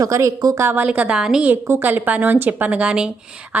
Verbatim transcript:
sugar ఎక్కువ కావాలి కదా అని ఎక్కువ కలిపాను అని చెప్పాను కానీ